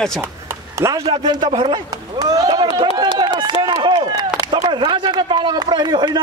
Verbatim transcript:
अच्छा लाज लाग्दैन तपाईहरुलाई? तपाईहरु गणतन्त्रका सेना हो, तपाई राजाको पालाको प्रहरी होइन।